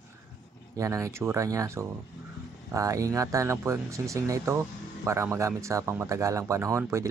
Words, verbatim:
Yan ang itsura niya. So uh, ingatan lang po yung singsing na ito para magamit sa pangmatagalang panahon. Pwede